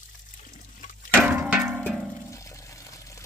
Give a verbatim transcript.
(no speech)